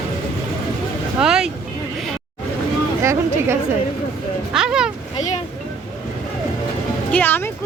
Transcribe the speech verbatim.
ওই এখন ঠিক আছে। আচ্ছা কি আমি